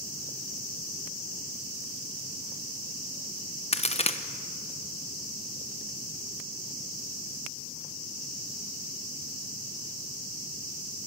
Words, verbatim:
(no speech)